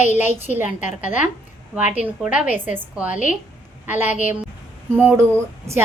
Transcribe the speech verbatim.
ఇలైచీలు అంటారు కదా, వాటిని కూడా వేసేసుకోవాలి. అలాగే మూడు